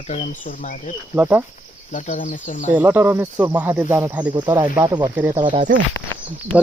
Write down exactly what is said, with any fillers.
लटरमेश्वर Mahadev lot लटरमेश्वर Mahadev लटरमेश्वर Mahadev जान थालेको तर हामी बाटो भर्खेर यताबाट आएको थियौँ तर